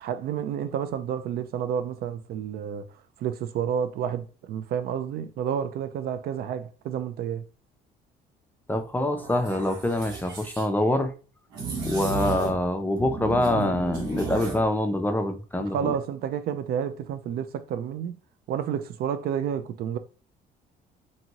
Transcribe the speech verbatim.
حد من انت مثلا تدور في اللبس، انا ادور مثلا في ال- في الاكسسوارات، واحد فاهم قصدي، ندور كده كذا كذا حاجه، كذا منتجات. طب خلاص سهل، لو كده ماشي هخش انا ادور و... وبكره بقى نتقابل بقى ونقعد نجرب الكلام ده كله. خلاص، انت كده كده بتهيألي بتفهم في اللبس اكتر مني، وانا في الاكسسوارات كده كده كنت مجرب.